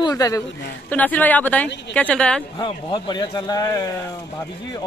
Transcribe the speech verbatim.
तो नासिर भाई आप बताएं क्या चल रहा है आज? हाँ बहुत बढ़िया चल रहा है भाभी जी।